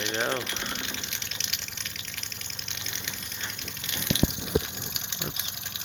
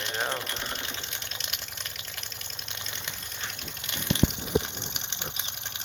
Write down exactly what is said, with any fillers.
There you go. Oops.